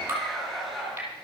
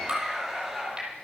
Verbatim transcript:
(no speech)